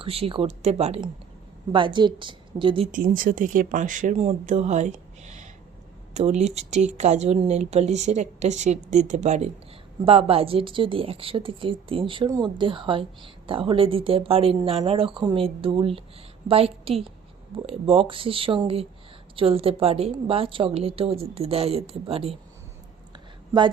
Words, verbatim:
খুশি করতে পারেন। বাজেট যদি তিনশো থেকে পাঁচশোর মধ্যে হয় তো লিপস্টিক, কাজল, নেল পলিশের একটা সেট দিতে পারেন। বা বাজেট যদি একশো থেকে তিনশোর মধ্যে হয় তাহলে দিতে পারেন নানা রকমের দুল বা একটি বক্সের সঙ্গে চলতে পারে, বা চকলেটও দেওয়া যেতে পারে।